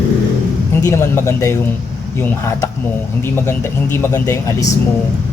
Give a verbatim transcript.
hindi naman maganda yung yung hatak mo, hindi maganda hindi maganda yung alis mo,